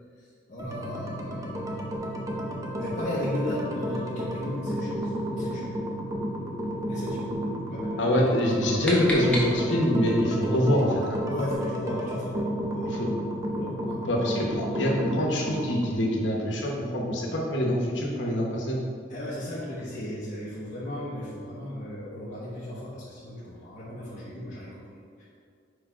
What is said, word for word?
C'est pareil avec Nolan, heu, DiCaprio, Inception, Inception. Inception. Ouais. Ah ouais, j'ai j'ai déjà eu l'occasion de voir ce film, mais il faut le revoir en fait, hein. Ouais, faut que tu le vois plusieurs fois. Il faut pas parce que pour bien comprendre, je trouve qu'il qu'il est qu'il est un peu chiant à comprendre. On sait pas quand il est dans le futur, quand il est dans le passé. Et ouais, c'est ça le truc, c'est c'est il faut vraiment il faut vraiment, heu, le regarder plusieurs fois parce que sinon tu comprends: «Ah la première fois j'ai vu, mais j'ai rien compris».